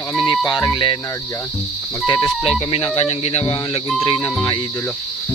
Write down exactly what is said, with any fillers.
Kami ni parang Leonard yan. Magte-test fly kami ng kanyang ginawang lagoon tray na mga idolo.